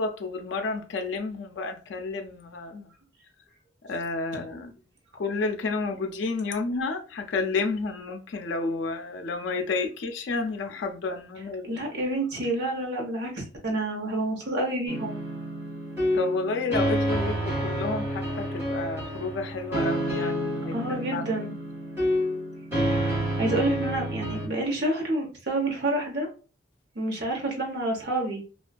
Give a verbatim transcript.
والمرة نكلمهم بقى نكلم آه كل اللي كانوا موجودين يومها، هكلمهم ممكن لو لو ما يضايقكيش يعني لو حابة. لا يا بنتي، لا لا لا بالعكس، انا هبقى مبسوطة قوي بيهم. طب والله لو ادخلوا كلهم حتى تبقى خروجة حلوة قوي يعني. اه جدا. عايزة اقولك ان انا يعني بقالي شهر بسبب الفرح ده مش عارفة اتلم على اصحابي.